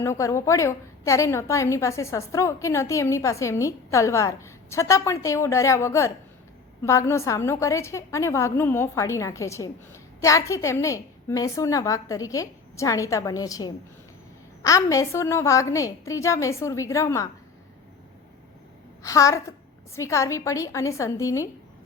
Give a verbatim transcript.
સામનો કરવો પડ્યો ત્યારે ન તો એમની પાસે શસ્ત્રો કે નથી એમની પાસે એમની તલવાર, છતાં પણ તેઓ ડર્યા વગર વાઘનો સામનો કરે છે અને વાઘનું મોં ફાડી નાખે છે. ત્યારથી તેમને મૈસૂરના વાઘ તરીકે જાણીતા બને છે. આમ મૈસૂરનો વાઘને ત્રીજા મૈસૂર વિગ્રહમાં હાર સ્વીકારવી પડી અને સંધિની